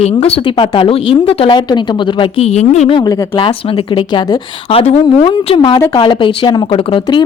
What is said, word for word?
எங்கே சுற்றி பார்த்தாலும் இந்த தொள்ளாயிரத்தி தொண்ணூற்றி ஒன்பது ரூபாய்க்கு எங்கேயுமே உங்களுக்கு கிளாஸ் வந்து கிடைக்காது. அதுவும் மூன்று மாத கால பயிற்சியாக நம்ம கொடுக்குறோம். த்ரீ